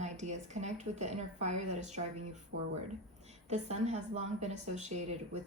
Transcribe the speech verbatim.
ideas. Connect with the inner fire that is driving you forward. The sun has long been associated with